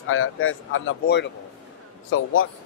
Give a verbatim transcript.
Uh, that's unavoidable. So what